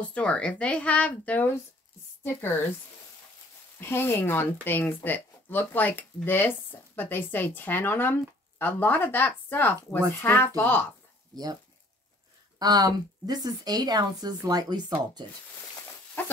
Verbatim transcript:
store. If they have those stickers hanging on things that look like this, but they say ten on them, a lot of that stuff was, was half fifty off. Yep. Um, this is eight ounces lightly salted.